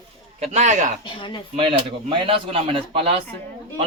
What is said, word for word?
कितना आएगा minus, minus को माइनस गुना माइनस प्लस